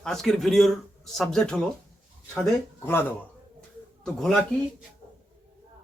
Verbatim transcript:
আজকের ভিডিওর সাবজেক্ট হলো ছাদে ঘোলা দেওয়া। তো ঘোলা কি